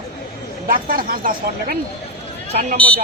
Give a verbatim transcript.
doctor Hansda shot নেবেন চার নম্বর